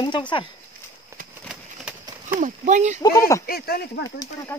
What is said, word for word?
Muncang besar. Oh my, banyak. Buka buka. Eh, tadi itu mana?